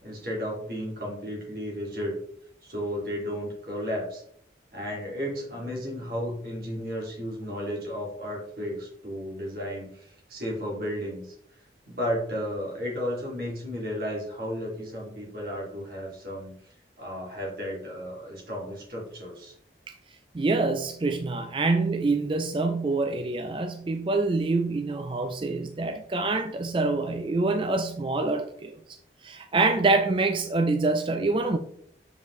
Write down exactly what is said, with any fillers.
instead of being completely rigid so they don't collapse. And it's amazing how engineers use knowledge of earthquakes to design safer buildings. But uh, it also makes me realize how lucky some people are to have some uh, have that uh, strong structures. Yes, Krishna. And in the some poor areas, people live in a houses that can't survive even a small earthquake, and that makes a disaster even